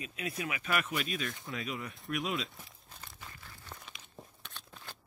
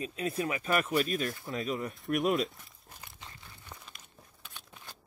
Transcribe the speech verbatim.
get anything in my pack wet either when I go to reload it.